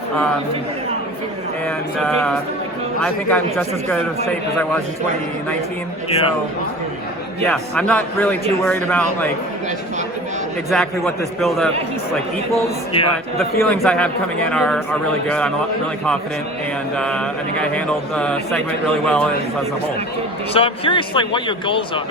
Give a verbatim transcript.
Um, and uh, I think I'm just as good of shape as I was in twenty nineteen. Yeah. So, yeah, I'm not really too worried about like exactly what this build-up like equals. Yeah. But the feelings I have coming in are, are really good. I'm really confident, and uh, I think I handled the segment really well as, as a whole. So I'm curious, like, what your goals are.